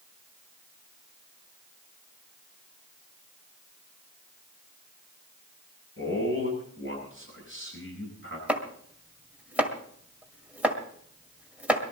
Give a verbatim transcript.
All at once I see you pass.